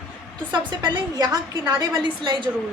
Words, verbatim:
तो सबसे पहले यहाँ किनारे वाली सिलाई जरूर